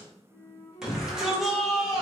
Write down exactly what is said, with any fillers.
(no speech)